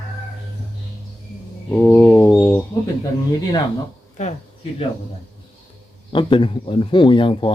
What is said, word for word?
โอ้มันเป็นกันนี้ที่น้ำเนาะคิดแล้วเหมือนกันมันเป็นหูยังพอ